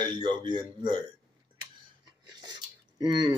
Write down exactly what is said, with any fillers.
You gonna be in there. Mm.